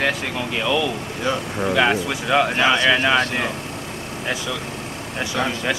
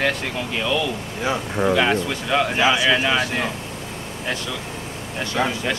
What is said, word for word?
That shit gonna get old. Yeah. You gotta yeah. switch it up. And now, every now and then. That show, that show, that